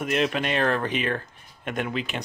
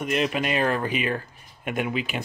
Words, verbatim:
to the open air over here, and then we can